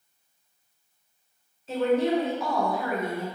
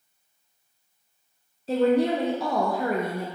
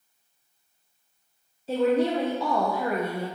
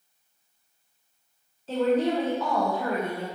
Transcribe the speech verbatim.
They were nearly all hurrying